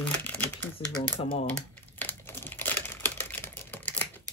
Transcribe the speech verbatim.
the pieces won't come off.